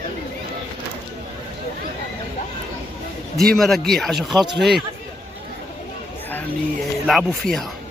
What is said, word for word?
ديما رقيح عشان خاطر ايه يعني يلعبوا فيها.